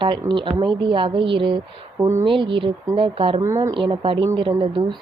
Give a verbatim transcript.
நீ அமைதியாக இரு. உன்மேல் இருந்த கர்மம் என படிந்திருந்த தூசி